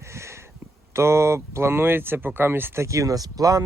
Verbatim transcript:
То планується, поки такі в нас плани.